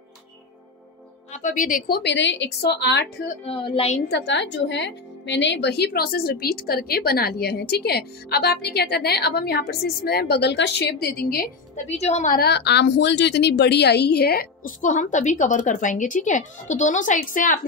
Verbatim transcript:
आप अभी देखो मेरे एक सौ आठ लाइन तक का जो है मैंने वही प्रोसेस रिपीट करके बना लिया है। ठीक है, अब आपने क्या करना है, अब हम यहाँ पर से इसमें बगल का शेप दे देंगे, तभी जो हमारा आर्म होल जो इतनी बड़ी आई है उसको हम तभी कवर कर पाएंगे। ठीक है, तो दोनों साइड से आप